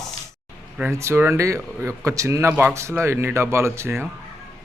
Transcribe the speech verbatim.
Friends చూడండి, ఒక చిన్న బాక్స్లో ఎన్ని డబ్బాలు వచ్చినాయో.